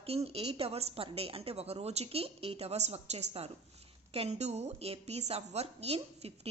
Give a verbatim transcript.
Working eight hours per day, అంటే ఒక రోజుకి ఎయిట్ అవర్స్ వర్క్ చేస్తారు. Can do a piece of work in fifty